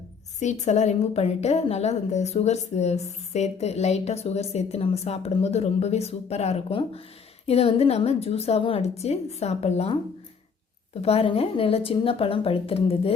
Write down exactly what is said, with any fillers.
Seeds எல்லாம் remove பண்ணிவிட்டு நல்லா அந்த சுகர் சேர்த்து லைட்டாக சுகர் சேர்த்து நம்ம சாப்பிடும்போது ரொம்பவே சூப்பராக இருக்கும். இதை வந்து நம்ம ஜூஸாகவும் அடித்து சாப்பிட்லாம். இப்போ பாருங்கள், நல்லா சின்ன பழம் பழுத்திருந்தது.